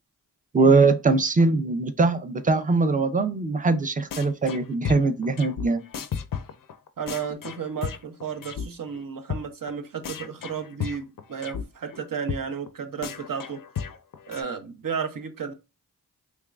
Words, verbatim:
والتمثيل بتاع بتاع محمد رمضان محدش يختلف عليه. جامد جامد جامد. انا اتفق معاك في الحوار ده، خصوصا محمد سامي في حتة الاخراج دي هي في حتة تانية يعني، والكادرات بتاعته آه، بيعرف يجيب كادر